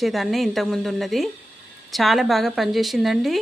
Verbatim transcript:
వచ్చేదాన్ని ఇంతకుముందు ఉన్నది చాలా బాగా పనిచేసిందండి.